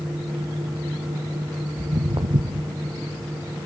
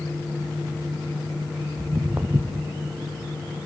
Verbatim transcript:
(no speech)